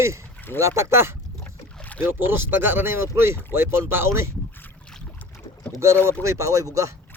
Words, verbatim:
Latak ta. Pero puros taga ra ni mga proy. Way paon paon ni. Buga ra mga proy, paaway buga.